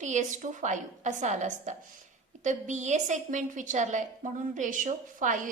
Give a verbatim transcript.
T S to five असं आलं असतं. इथं बी ए सेगमेंट विचारलाय म्हणून रेशो फाईव्ह